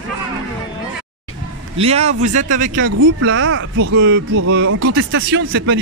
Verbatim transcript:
Léa, vous êtes avec un groupe là pour, euh, pour euh, en contestation de cette manifestation.